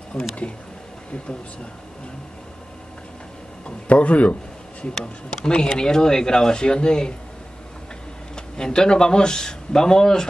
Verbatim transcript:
Momenti, ¿qué pausa? ¿Pauso yo? Sí, pausa. Un ingeniero de grabación de... Entonces nos vamos, vamos...